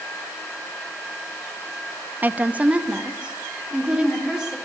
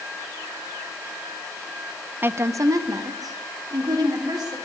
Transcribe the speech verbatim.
I've done some athletics, including the cursive.